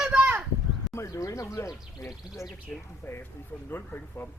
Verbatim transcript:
Må I løbe ind og ud af, men jeg gider ikke at tælle dem bagefter. I får nul point for dem.